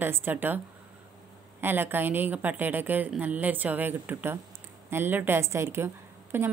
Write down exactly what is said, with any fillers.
Taste കേട്ടോ. ഏലക്കായൻ്റെയും പട്ടയുടെയൊക്കെ നല്ലൊരു ചുവ കിട്ടും കേട്ടോ. നല്ലൊരു ടേസ്റ്റ് ആയിരിക്കും. അപ്പോൾ